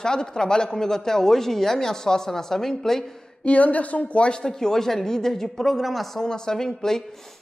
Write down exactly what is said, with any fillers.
Machado, que trabalha comigo até hoje e é minha sócia na seven play, e Anderson Costa, que hoje é líder de programação na seven play.